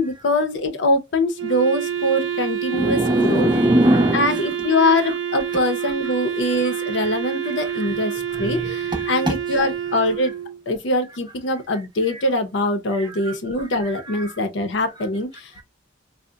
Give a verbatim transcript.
because it opens doors for continuous growth. And if you are a person who is relevant to the industry, and if you are already if you are keeping up updated about all these new developments that are happening,